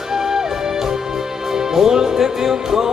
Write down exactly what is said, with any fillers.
Oltre che un po'